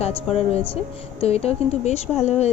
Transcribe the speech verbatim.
কাজ করা রয়েছে। তো এটাও কিন্তু বেশ ভালো হয়েছে।